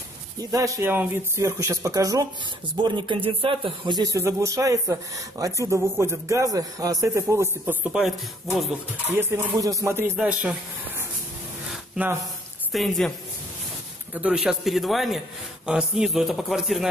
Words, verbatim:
И дальше я вам вид сверху сейчас покажу. Сборник конденсата. Вот здесь все заглушается. Отсюда выходят газы, а с этой полости поступает воздух. Если мы будем смотреть дальше на стенде, который сейчас перед вами, снизу это поквартирная